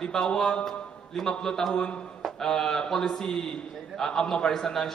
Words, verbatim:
Di bawah lima puluh tahun uh, polisi uh, UMNO Barisan